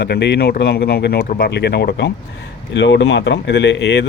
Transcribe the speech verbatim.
ഈ ന്യൂട്രൽ നമുക്ക് നമുക്ക് ന്യൂട്രൽ ബാറിലേക്ക് തന്നെ കൊടുക്കാം. ലോഡ് മാത്രം ഇതിൽ ഏത്